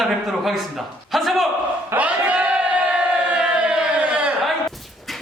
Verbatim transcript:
뵙도록 하겠습니다. 한세번 화이팅!